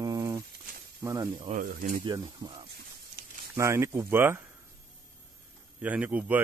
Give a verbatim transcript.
Hmm, mana nih? Oh ini dia nih, maaf. Nah ini kubah. Ya ini kubah.